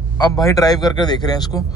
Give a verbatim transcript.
अब भाई ड्राइव करके देख रहे हैं इसको।